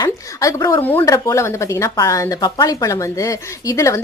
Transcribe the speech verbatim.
அதுக்கப்புறம் ஒரு மூன்றரை போல வந்து பாத்தீங்கன்னா இந்த பப்பாளி பழம் வந்து இதுல வந்து